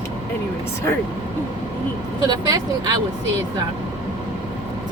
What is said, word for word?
Anyway, sorry. So the first thing I would say is that